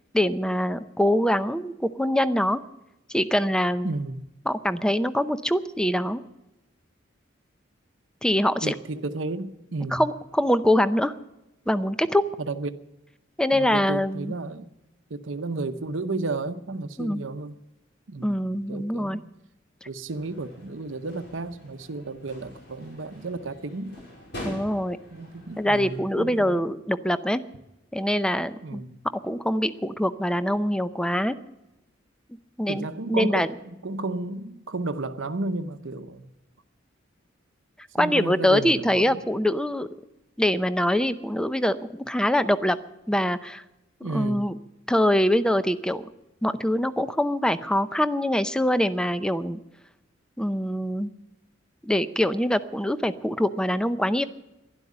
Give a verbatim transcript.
để mà cố gắng cuộc hôn nhân đó. Chỉ cần là ừ. họ cảm thấy nó có một chút gì đó thì họ sẽ thì tôi thấy ừ. không không muốn cố gắng nữa và muốn kết thúc. Và đặc biệt thế nên là tôi thấy là tôi thấy là người phụ nữ bây giờ ấy rất là suy ừ. nhiều hơn. Ừ, ừ, đúng cái, rồi. Cái suy nghĩ của phụ nữ bây giờ rất là khác ngày xưa, đặc biệt là có những bạn rất là cá tính. Đúng rồi. Thật ra thì phụ nữ bây giờ độc lập ấy, thế nên là ừ. họ cũng không bị phụ thuộc vào đàn ông nhiều quá. Nên nên là cũng không không độc lập lắm đâu, nhưng mà kiểu quan điểm của tớ thì thấy là phụ nữ, để mà nói thì phụ nữ bây giờ cũng khá là độc lập. Và ừ. um, thời bây giờ thì kiểu mọi thứ nó cũng không phải khó khăn như ngày xưa để mà kiểu um, để kiểu như là phụ nữ phải phụ thuộc vào đàn ông quá nhiều.